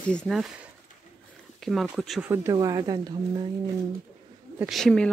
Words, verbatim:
ديزناف كما راكم تشوفوا الدواء عاد عندهم يعني داكشي ميلون